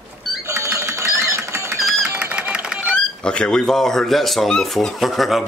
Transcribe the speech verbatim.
Okay, we've all heard that song before.